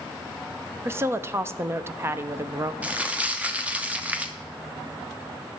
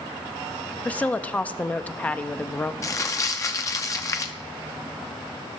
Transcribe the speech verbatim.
Priscilla tossed the note to Patty with a groan.